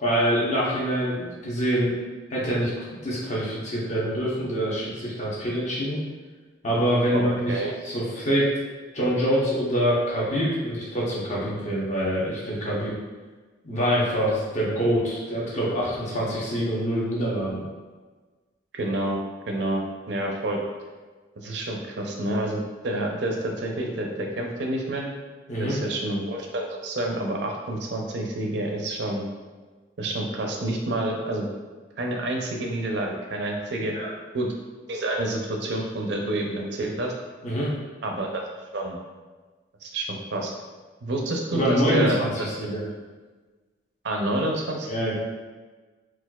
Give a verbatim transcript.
Weil im Nachhinein gesehen hätte er nicht k disqualifiziert werden dürfen. Der Schiedsrichter hat fehlentschieden. Aber wenn man mich Okay. so fragt, Jon Jones oder Khabib, würde ich trotzdem Khabib wählen, weil ich finde, Khabib war einfach der GOAT. Der hat, glaube ich, achtundzwanzig Siege und null Niederlagen. Genau, genau. Ja, voll. Das ist schon krass, ne? Also der, der ist tatsächlich, der, der kämpft hier nicht mehr. Der ist Mhm. ja schon im Ruhestand sozusagen, aber achtundzwanzig Siege ist schon, das ist schon krass. Nicht mal, also keine einzige Niederlage, keine einzige, gut, diese eine Situation, von der du eben erzählt hast, aber das ist schon, das ist schon krass. Wusstest du, Oder dass der, neunundzwanzig dass der, Siege. ah, neunundzwanzig? Ja, ja.